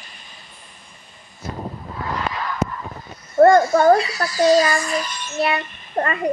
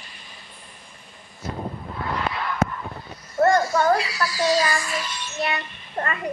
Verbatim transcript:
Kalau pakai yang yang terakhir